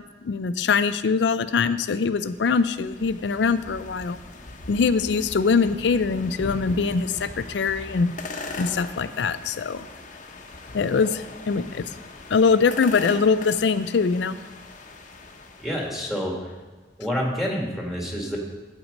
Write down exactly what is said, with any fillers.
you know, the shiny shoes all the time. So he was a brown shoe. He had been around for a while. And he was used to women catering to him and being his secretary and, and stuff like that. So it was, I mean, it's a little different, but a little the same too, you know? Yeah, so what I'm getting from this is that